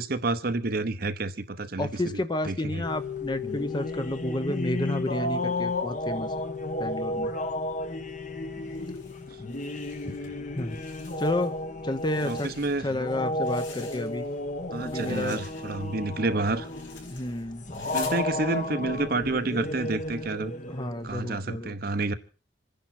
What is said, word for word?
इसके पास वाली बिरयानी है कैसी पता चले किसी ऑफिस के को पास की नहीं है, देखेंगे। आप नेट पे भी सर्च कर लो गूगल पे, मेघना बिरयानी करके बहुत फेमस है बैंगलोर में। हम्म, चलो चलते हैं, अच्छा ऑफिस में अच्छा लगा आपसे बात करके अभी। हाँ अभी चले मेरा यार, थोड़ा हम भी निकले बाहर। हम्म, मिलते हैं किसी दिन, फिर मिल के पार्टी वार्टी करते हैं, देखते हैं क्या हाँ कहाँ जा ज़रूर सकते ज़रूर। हैं कहाँ नहीं जा